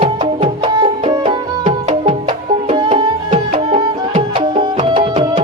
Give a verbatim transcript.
(no speech)